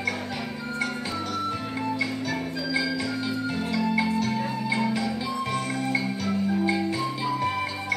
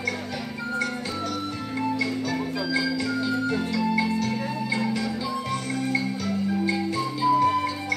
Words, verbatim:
(no speech)